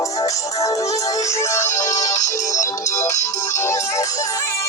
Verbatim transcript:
(no speech)